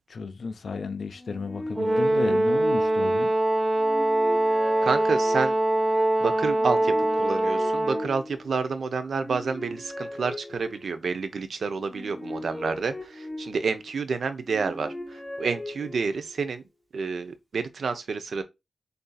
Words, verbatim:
Çözdün sayende işlerime bakabildim de ne olmuştu o gün? Kanka sen bakır altyapı kullanıyorsun. Bakır altyapılarda modemler bazen belli sıkıntılar çıkarabiliyor. Belli glitchler olabiliyor bu modemlerde. Şimdi M T U denen bir değer var. Bu M T U değeri senin e, veri transferi sırasında